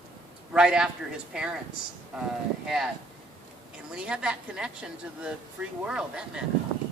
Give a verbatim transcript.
right after his parents uh, had. And when he had that connection to the free world, that meant